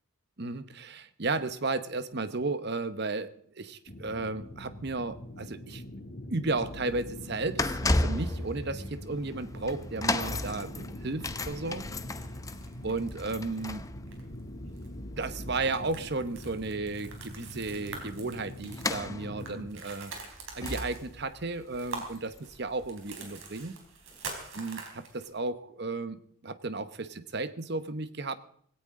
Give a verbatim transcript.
Mhm. Ja, das war jetzt erst mal so, äh, weil ich, ähm, habe mir also, ich übe ja auch teilweise selbst für mich, ohne dass ich jetzt irgendjemand brauche, der mir da hilft oder so. Und, ähm das war ja auch schon so 'ne gewisse Gewohnheit, die ich da mir dann, äh, angeeignet hatte, ähm, und das muss ich ja auch irgendwie unterbringen. Hm, habe das auch ähm, habe dann auch feste Zeiten so für mich gehabt.